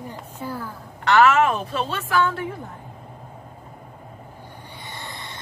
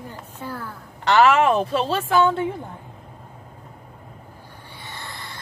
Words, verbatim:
Song. Oh, so what song do you like?